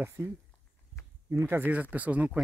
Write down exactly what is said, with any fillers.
assim, e muitas vezes as pessoas não conhecem.